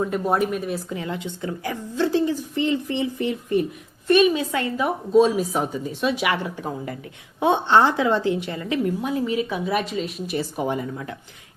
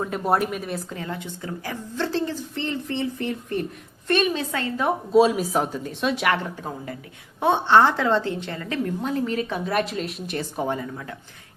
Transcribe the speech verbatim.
ఉంటే బాడీ మీద వేసుకుని ఎలా చూసుకున్నాం, everything is feel feel feel feel feel miss అయిందో గోల్ మిస్ అవుతుంది. సో జాగ్రత్తగా ఉండండి. ఓ ఆ తర్వాత ఏం చేయాలంటే మిమ్మల్ని మీరే కంగ్రాచులేషన్ చేసుకోవాలన్నమాట.